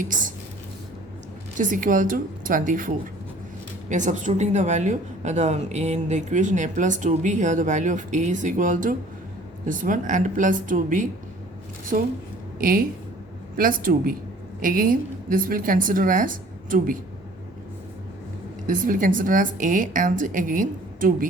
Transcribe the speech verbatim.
six, which is equal to twenty-four. We are substituting the value uh, the, in the equation a plus two b. Here the value of a is equal to this one and plus two b. So a plus two b. Again this will consider as two b. This will consider as a and again two b.